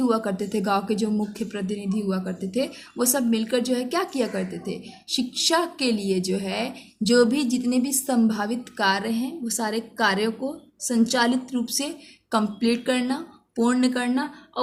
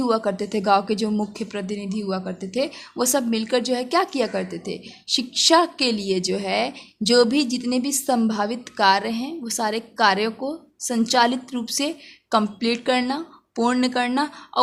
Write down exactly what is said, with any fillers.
हुआ करते थे, गांव के जो मुख्य प्रतिनिधि हुआ करते थे वो सब मिलकर जो है क्या किया करते थे, शिक्षा के लिए जो है जो भी जितने भी संभावित कार्य हैं वो सारे कार्यों को संचालित रूप से कंप्लीट करना, पूर्ण करना